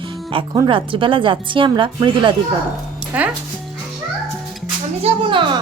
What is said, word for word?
এখন রাত্রিবেলা যাচ্ছি আমরা মৃদুলাদির বাড়ি। হ্যাঁ, আমি যাব না।